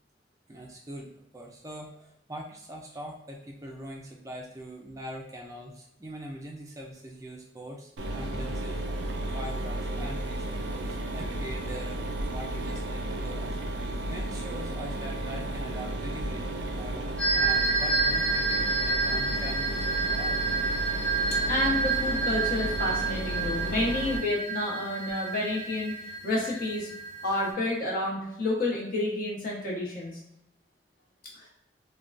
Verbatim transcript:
That's good, of course. So markets are stocked by people rowing supplies through narrow canals. Even emergency services use boats. Ambulances, fire trucks, and police vehicles navigate the water just like rowers. You know, it shows us that life can adapt beautifully to technology, and but connectivity still comes challenges with balance. And the food culture is fascinating too. Many Vietnam uh, Venetian recipes are built around local ingredients and traditions.